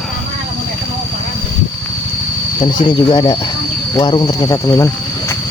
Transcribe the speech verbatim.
Dan di sini juga ada warung ternyata teman-teman.